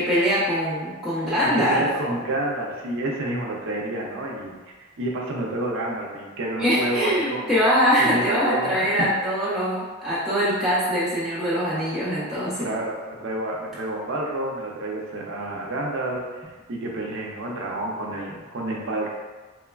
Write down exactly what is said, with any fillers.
pelea con, con Gandalf. Con Gandalf, sí, ese mismo lo traería, ¿no? Y, y de paso me pego Gandalf y que no me puedo. Te vas a, te vas a traer a todos los, a todo el cast del Señor de los Anillos, entonces. Claro, me traigo a, me traigo a Balrog, me lo traigo a Gandalf y que peleen, ¿no? El dragón con el, con el Balrog.